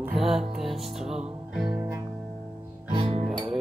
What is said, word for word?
Not that strong.